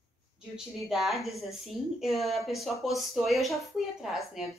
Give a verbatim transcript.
de utilidades, assim, a pessoa postou e eu já fui atrás, né,